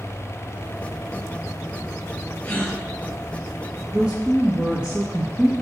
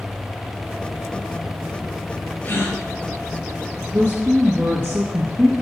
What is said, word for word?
Those few words so complete.